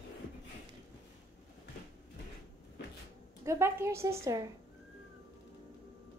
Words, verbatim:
Go back to your sister.